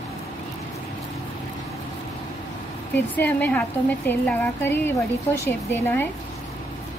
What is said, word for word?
फिर से हमें हाथों में तेल लगाकर ही वड़ी को शेप देना है।